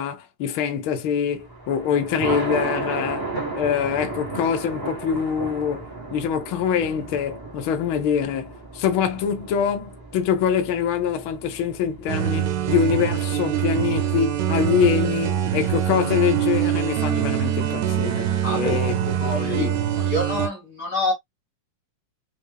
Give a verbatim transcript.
i fantasy o, o i thriller, eh, ecco, cose un po' più, diciamo, cruente, non so come dire, soprattutto tutto quello che riguarda la fantascienza in termini di universo, pianeti, alieni, ecco, cose del genere mi fanno veramente impazzire. Allora, e... io non, non ho